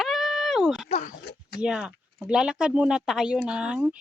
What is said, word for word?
Ow! Yeah. Maglalakad muna tayo ng